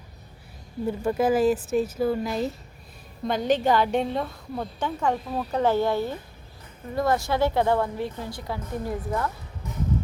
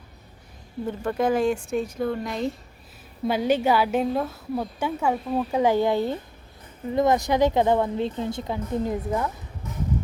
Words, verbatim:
మిరపకాయలు అయ్యే స్టేజ్లో ఉన్నాయి. మళ్ళీ గార్డెన్లో మొత్తం కలుపు మొక్కలు అయ్యాయి. ఫుల్ వర్షాలే కదా వన్ వీక్ నుంచి కంటిన్యూస్గా.